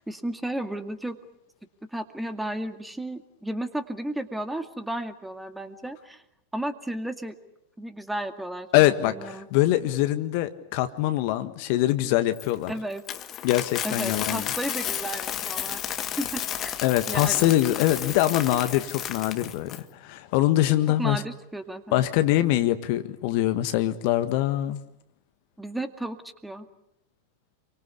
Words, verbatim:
Bizim şöyle, burada çok sütlü tatlıya dair bir şey Ya, mesela puding yapıyorlar, sudan yapıyorlar bence ama trileçeyi güzel yapıyorlar, çok Evet bak, beğeniyorum. böyle üzerinde katman olan şeyleri güzel yapıyorlar. Evet. Gerçekten Evet, yalan yok. pastayı da güzel yapıyorlar. Evet, pastayı da Yani. güzel Evet, bir de ama nadir, çok nadir böyle. Onun Çok dışında baş nadir çıkıyor zaten. başka ne yemeği yapıyor oluyor mesela yurtlarda? Bizde hep tavuk çıkıyor.